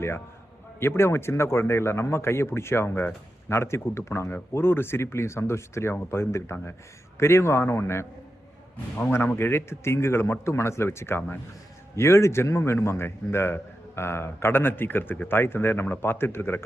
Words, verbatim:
இல்லையா? எப்படி அவங்க சின்ன குழந்தைகளை நம்ம கையை பிடிச்சி அவங்க நடத்தி கூப்பிட்டு போனாங்க, ஒரு ஒரு சிரிப்புலையும் சந்தோஷத்துலையும் அவங்க பகிர்ந்துக்கிட்டாங்க. பெரியவங்க ஆன உடனே அவங்க நமக்கு இழைத்த தீங்குகளை மட்டும் மனசில் வச்சுக்காம ஏழு ஜென்மம் வேணுமாங்க இந்த கடனை தீக்கிறதுக்கு. தாய் தந்தையர் நம்மளை பார்த்துட்டு இருக்கிற